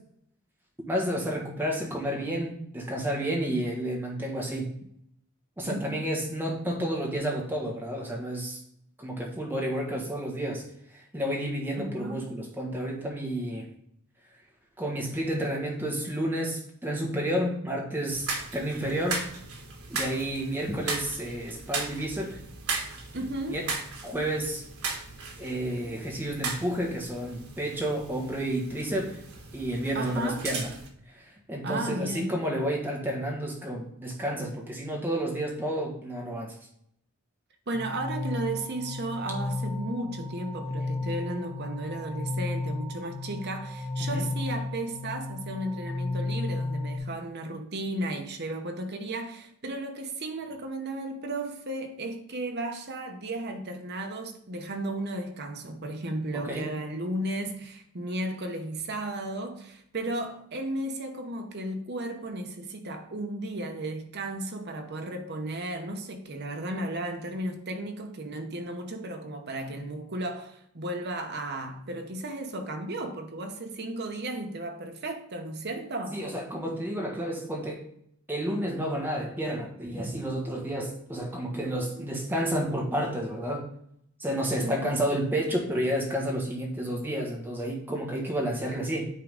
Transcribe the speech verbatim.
Más de, o sea, recuperarse, comer bien, descansar bien y eh, le mantengo así. O sea, también es, no, no todos los días hago todo, ¿verdad? O sea, no es como que full body workouts todos los días. Le voy dividiendo por músculos. Ponte ahorita mi, con mi split de entrenamiento es lunes tren superior, martes tren inferior, de ahí miércoles eh, espalda y bíceps, uh-huh. Jueves eh, ejercicios de empuje que son pecho, hombro y tríceps, y el viernes otra más pierna. Entonces, ah, así como le voy alternando, es como descansas, porque si no todos los días todo, no, no avanzas. Bueno, ahora que lo decís, yo hace mucho tiempo, pero te estoy hablando cuando era adolescente, mucho más chica, yo uh-huh. hacía pesas, hacía un entrenamiento libre donde me dejaban una rutina y yo iba cuando quería, pero lo que sí me recomendaba el profe es que vaya días alternados dejando uno de descanso, por ejemplo, okay. que haga lunes, miércoles y sábado, pero él me decía como que el cuerpo necesita un día de descanso para poder reponer, no sé qué, la verdad me hablaba en términos técnicos que no entiendo mucho, pero como para que el músculo vuelva a... Pero quizás eso cambió, porque vos haces cinco días y te va perfecto, ¿no es cierto? Sí, o sea, como te digo, la clave es ponte, el lunes no hago nada de pierna, y así los otros días, o sea, como que los descansan por partes, ¿verdad? O sea, no sé, está cansado el pecho, pero ya descansa los siguientes dos días, entonces ahí como que hay que balancearlo así.